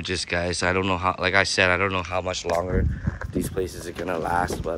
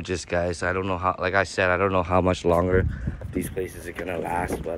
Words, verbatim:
Just guys, I don't know how, like I said, I don't know how much longer these places are gonna last, but